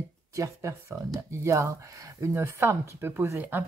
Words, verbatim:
tierce personne. Il y a une femme qui peut poser un